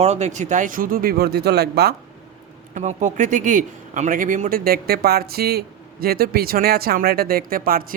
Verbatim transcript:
বড় দেখছি তাই শুধু বিবর্ধিত লিখবা। এবং প্রকৃতি কি, আমরা কি বিমূর্তি দেখতে পারছি? যেহেতু পিছনে আছে আমরা এটা দেখতে পারছি